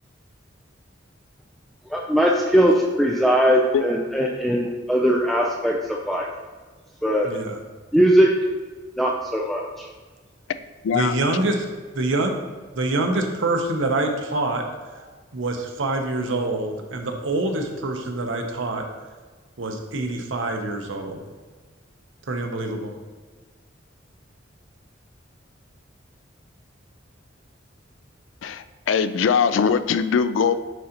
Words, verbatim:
My, my skills reside in, in, in other aspects of life, but yeah. music, not so much. The youngest, the young, the youngest person that I taught was five years old, and the oldest person that I taught was eighty-five years old. Pretty unbelievable. Hey, Josh, what you do? Go